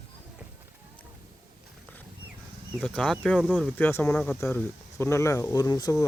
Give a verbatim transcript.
இந்த காற்றே வந்து ஒரு வித்தியாசமான காற்றா இருக்குது. சொன்னல ஒரு நிமிஷம்